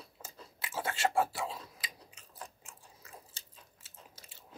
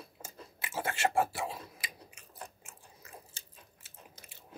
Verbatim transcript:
A tak się poddał.